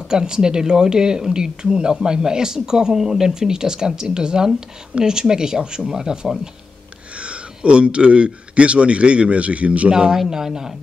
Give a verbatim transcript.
ganz nette Leute und die tun auch manchmal Essen kochen und dann finde ich das ganz interessant und dann schmecke ich auch schon mal davon. Und äh, gehst aber nicht regelmäßig hin, sondern... Nein, nein, nein.